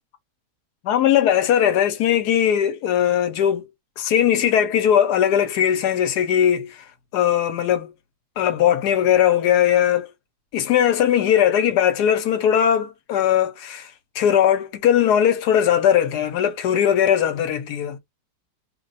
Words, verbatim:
हाँ मतलब ऐसा रहता है इसमें कि अ, जो सेम इसी टाइप की जो अलग अलग फील्ड्स हैं जैसे कि अ, मतलब बॉटनी वगैरह हो गया या इसमें असल में ये रहता है कि बैचलर्स में थोड़ा थ्योरेटिकल नॉलेज थोड़ा ज़्यादा रहता है मतलब थ्योरी वगैरह ज़्यादा रहती है।